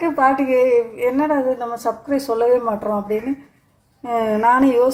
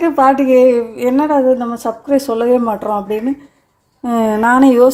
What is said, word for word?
பாட்டுக்கு என்னடா அது நம்ம சப்ஸ்கிரைப் சொல்லவே மாட்டோம் அப்படின்னு நானே யோசி